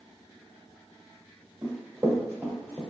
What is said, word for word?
(no speech)